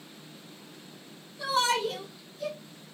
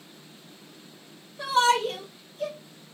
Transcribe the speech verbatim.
(no speech)